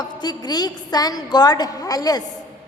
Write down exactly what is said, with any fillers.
of the Greek sun god Helios.